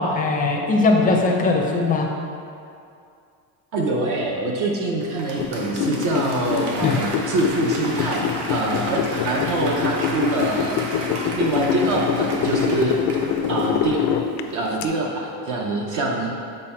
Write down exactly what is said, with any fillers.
哎，印象比较深刻的书吗？啊，有哎，我最近看了一本是叫呃《致富心态》，呃，然后他出了另外第二本，就是呃第呃第二版这样子，像